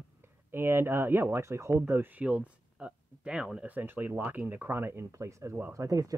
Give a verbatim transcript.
And, uh, yeah, we'll actually hold those shields uh, down, essentially locking the Krana in place as well. So I think it's